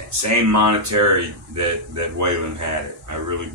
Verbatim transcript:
Same monetary that, that Waylon had it. I really